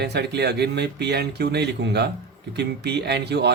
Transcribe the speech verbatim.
side के लिए again मैं पी एंड क्यू नहीं लिखूंगा क्योंकि पी एंड क्यू